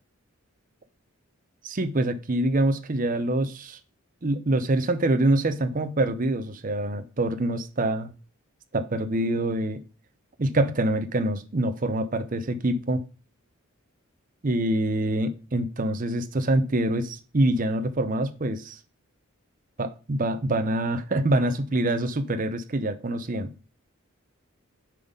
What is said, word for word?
Sí, pues aquí digamos que ya los, los series anteriores, no sé, están como perdidos, o sea, Thor no está, está perdido, eh, el Capitán América no, no forma parte de ese equipo, y entonces estos antihéroes y villanos reformados pues va- va- van a, van a suplir a esos superhéroes que ya conocían.